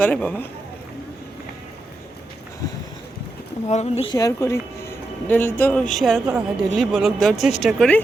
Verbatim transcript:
আরে বাবা ভালো মন্দ শেয়ার করি, ডেলি তো শেয়ার করা হয়, ডেলি ব্লগ দেওয়ার চেষ্টা করি।